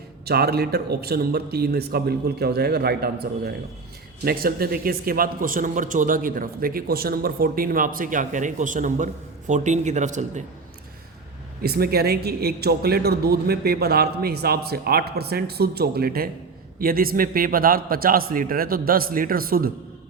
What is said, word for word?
चार litre, option number तीन इसका बिल्कुल क्या हो जाएगा, राइट आंसर हो जाएगा। नेक्स्ट चलते हैं, देखिए इसके बाद क्वेश्चन नंबर चौदह की तरफ। देखिए क्वेश्चन नंबर फोर्टीन में आपसे क्या कह रहे हैं, क्वेश्चन नंबर फोर्टीन की तरफ चलते हैं। इसमें कह रहे हैं कि एक चॉकलेट और दूध में पेय पदार्थ में हिसाब से आठ परसेंट शुद्ध चॉकलेट है। यदि इसमें पेय पदार्थ पचास लीटर है तो दस लीटर शुद्ध